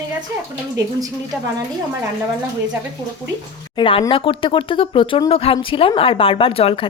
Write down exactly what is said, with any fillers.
হয়ে গেছে। এখন আমি বেগুন চিংড়িটা বানালেই আমার রান্না বান্না হয়ে যাবে পুরোপুরি। রান্না করতে করতে তো প্রচণ্ড ঘামছিলাম আর বারবার জল খাচ্ছি।